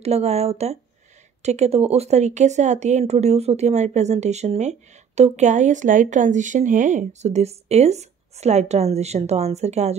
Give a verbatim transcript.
लगाया होता है, ठीक है, तो वो उस तरीके से आती है, इंट्रोड्यूस होती है हमारी प्रेजेंटेशन में। तो क्या ये स्लाइड ट्रांजिशन है? So this is slide transition. तो आंसर क्या आ जाएगा?